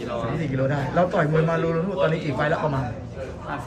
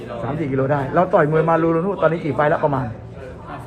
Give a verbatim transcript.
สามสี่กิโลได้เราต่อยมวยมารูรูตอนนี้กี่ไฟล์แล้วประมาณ